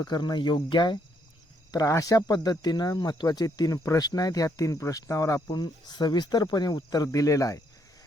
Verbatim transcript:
करणं योग्य आहे. तर अशा पद्धतीनं महत्त्वाचे तीन प्रश्न आहेत. ह्या तीन प्रश्नावर आपण सविस्तरपणे उत्तर दिलेलं आहे.